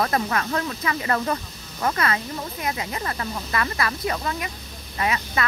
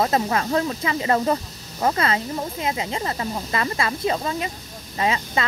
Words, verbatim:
Có tầm khoảng hơn một trăm triệu đồng thôi. Có cả những cái mẫu xe rẻ nhất là tầm khoảng tám mươi tám triệu các bác nhé. Đấy ạ.